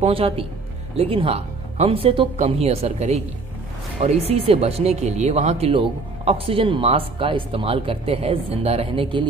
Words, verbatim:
पहुंचाती, लेकिन हाँ हमसे तो कम ही असर करेगी। और इसी से बचने के लिए वहाँ के लोग ऑक्सीजन मास्क का इस्तेमाल करते हैं जिंदा रहने के लिए।